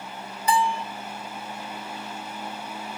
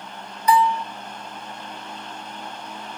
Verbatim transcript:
(no speech)